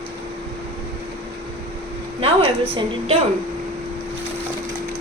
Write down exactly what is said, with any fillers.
Now I will send it down.